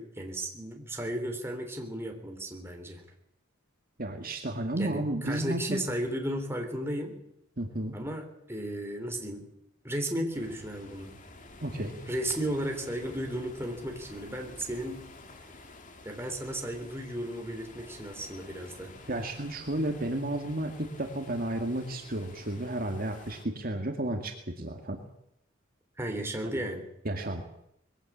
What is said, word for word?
Yani saygı göstermek için bunu yapmalısın bence. Ya işte hani ama Yani abi biz karşındaki kişiye mesela saygı duyduğunun farkındayım. hı hı, Ama e, nasıl diyeyim? Resmiyet gibi düşün abi bunu. okey. Resmi olarak saygı duyduğunu tanıtmak için. Yani ben senin ya ben sana saygı duyuyorumu belirtmek için aslında biraz da. Ya şimdi şöyle benim ağzımdan ilk defa ben ayrılmak istiyorum sözü herhalde yaklaşık iki ay önce falan çıktıydı zaten. Ha yaşandı yani. Yaşam.